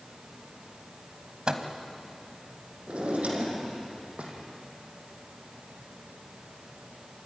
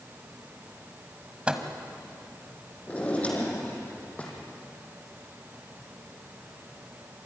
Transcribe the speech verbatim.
(no speech)